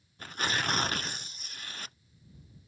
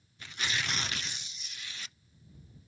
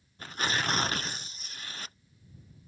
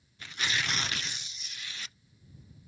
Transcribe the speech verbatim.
(no speech)